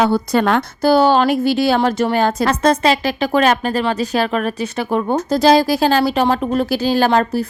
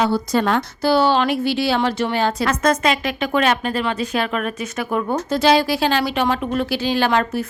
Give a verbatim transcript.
হচ্ছে না, তো অনেক ভিডিও আমার জমে আছে, আস্তে আস্তে একটা একটা করে আপনাদের মাঝে শেয়ার করার চেষ্টা করব। তো যাই হোক, এখানে আমি টমেটোগুলো কেটে নিলাম আর পুঁই